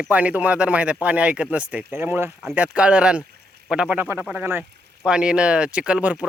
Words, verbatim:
पाणी तुम्हाला तर माहीत आहे पाणी ऐकत नसते त्याच्यामुळं आणि त्यात काळं रान पटापटा पटापटा का नाही पाणी न चिखल भरपूर